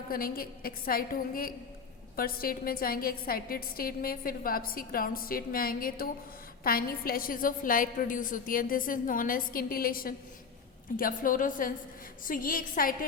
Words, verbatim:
करेंगे, एक्साइट होंगे, birth state में जाएंगे, एक्साइटेड स्टेट में, फिर वापसी ग्राउंड स्टेट में आएंगे तो tiny flashes of light produce होती है, दिस इज नॉन एज स्किंटिलेशन या फ्लोरोसेंस। सो ये एक्साइटेड